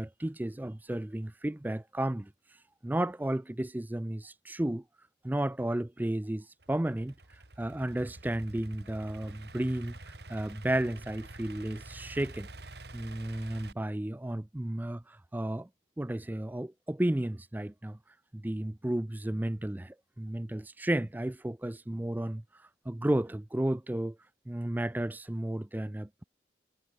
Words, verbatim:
teaches observing feedback calmly. Not all criticism is true, not all praise is permanent. Uh, understanding the brain uh, balance, I feel less shaken mm, by or mm, uh, uh, what I say o- opinions right now. The improves the mental mental strength. I focus more on uh, growth. Growth uh, mm, matters more than uh,